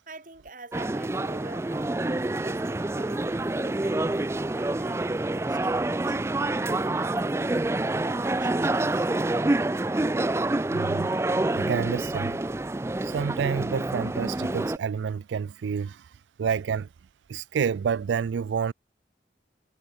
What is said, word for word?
I think, as I said earlier, technology is definitely improving our society in many ways. I understand. Sometimes the fantastical element can feel like an escape, but then you want